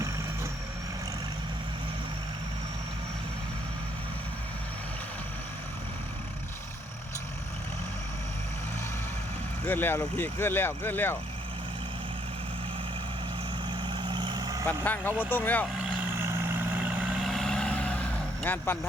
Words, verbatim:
เกินแล้วลูกพี่เกินแล้วเกินแล้วปั่นทางเขาบ่ต้องแล้วงานปั่น